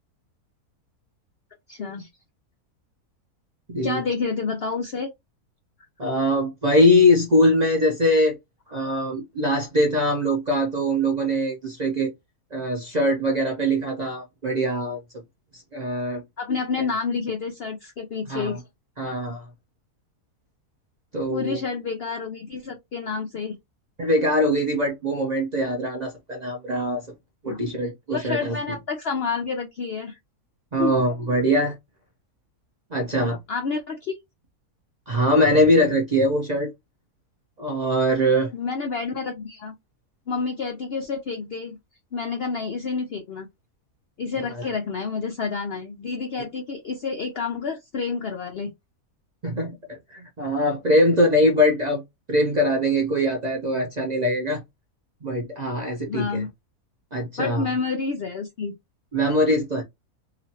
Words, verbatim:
अच्छा, क्या जी। देख रहे थे बताओ उसे। अ, वही स्कूल में जैसे अ, लास्ट डे था हम लोग का तो हम लोगों ने एक दूसरे के अ, शर्ट वगैरह पे लिखा था बढ़िया सब अपने अपने अ, नाम लिखे थे शर्ट्स के हाँ पीछे। हाँ तो पूरी शर्ट बेकार हो गई थी सबके नाम से। बेकार हो गई थी बट वो मोमेंट तो याद रहा ना सबका नाम रहा सब वो हाँ, टी शर्ट वो वो शर्ट शर्ट मैंने अब तक संभाल के रखी है। हाँ बढ़िया अच्छा आपने रखी? हाँ मैंने भी रख रखी है वो शर्ट और मैंने बेड में रख दिया। मम्मी कहती कि उसे फेंक दे। मैंने कहा नहीं, इसे नहीं फेंकना। इसे रख के रखना है, मुझे सजाना है। दीदी कहती कि इसे एक काम कर, फ्रेम करवा ले। हाँ प्रेम तो नहीं बट अब प्रेम करा देंगे कोई आता है तो अच्छा नहीं लगेगा बट हाँ ऐसे ठीक है हाँ, अच्छा बट मेमोरीज है उसकी। मेमोरीज तो है